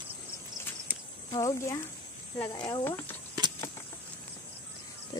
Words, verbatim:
हो गया लगाया हुआ। तो